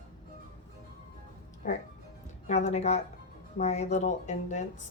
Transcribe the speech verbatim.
Alright, now that I got my little indents